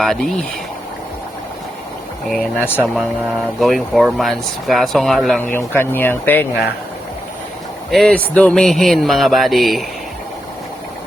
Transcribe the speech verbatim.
body. Eh, nasa mga going four months. Kaso nga lang yung kanyang tenga is dumihin mga body.